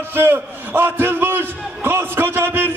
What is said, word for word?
atılmış koskoca bir